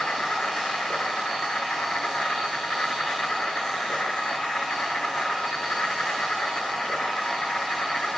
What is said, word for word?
(no speech)